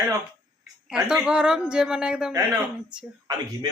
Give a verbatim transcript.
এত গরম যে মানে একদম নিচ্ছে আমি ঘিমে